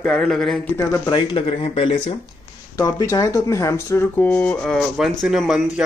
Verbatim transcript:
प्यारे लग रहे हैं, कितने ज़्यादा ब्राइट लग रहे हैं पहले से। तो आप भी चाहें तो अपने हैमस्टर को वंस इन अ मंथ या